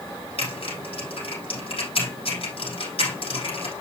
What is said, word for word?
(no speech)